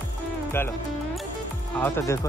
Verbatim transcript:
चलो आओ तो देखो।